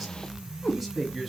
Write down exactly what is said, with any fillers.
These figures